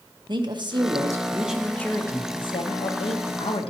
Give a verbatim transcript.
Think of cereals reaching maturity in seven or eight nowadays.